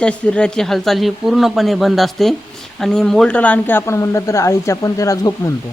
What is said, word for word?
त्या शरीराची हालचाल ही पूर्णपणे बंद असते आणि मोल्टला आणखी आपण म्हणलं तर आईच्या पण त्याला झोप म्हणतो.